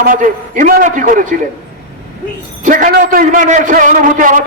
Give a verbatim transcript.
সমাজে ইমামতি করেছিলেন, সেখানেও তো ইমানের সে অনুভূতি আমাদের